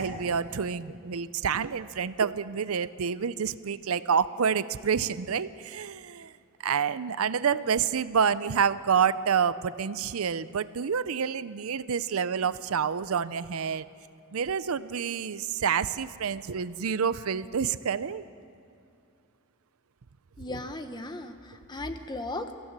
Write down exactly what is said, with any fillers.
while we are doing, we'll stand in front of the mirror, they will just speak like awkward expression, right? And another messy bun, you have got uh, potential, but do you really need this level of chows on your head? Mirrors would be sassy friends with zero filters, correct? Yeah, yeah. And clock?